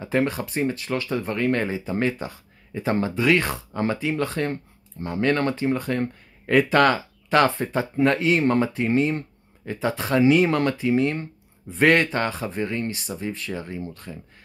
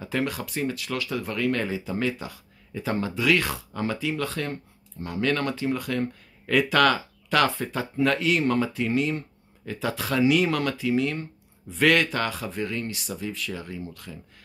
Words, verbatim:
אתם מחפשים את שלושת הדברים האלה, את המתח, את המדריך המתאים לכם, המאמן המתאים לכם, את התף, את התנאים המתאימים, את התכנים המתאימים, ואת החברים מסביב שירימו אתכם.